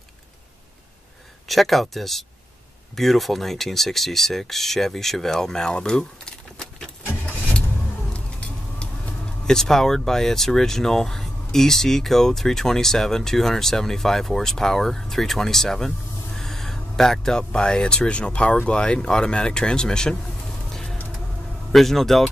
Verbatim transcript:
Check out this beautiful nineteen sixty-six Chevy Chevelle Malibu. It's powered by its original E C code three twenty-seven, two hundred seventy-five horsepower three twenty-seven, backed up by its original Power Glide automatic transmission, original Del